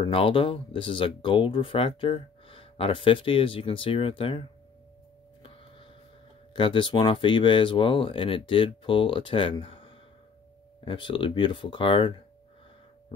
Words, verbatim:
Ronaldo, this is a gold refractor out of fifty, as you can see right there. Got this one off of eBay as well, and it did pull a ten. Absolutely beautiful card.